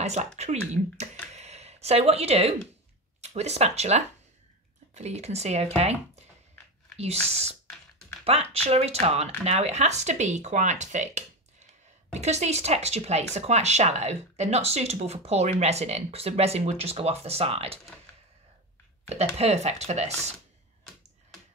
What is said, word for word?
It's like cream. So what you do with a spatula, hopefully you can see okay, you spatula it on. Now it has to be quite thick. Because these texture plates are quite shallow, they're not suitable for pouring resin in because the resin would just go off the side. But they're perfect for this.